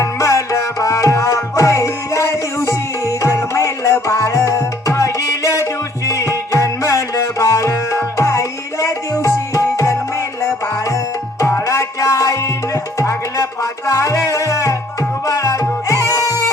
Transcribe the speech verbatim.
जन्मलं बाळ पहिल्या दिवशी जन्मलं बाळ पहिल्या दिवशी जन्मलं बाळ पहिल्या दिवशी जन्मलं बाळ बाळाच्या आईनं भागलं पाताळ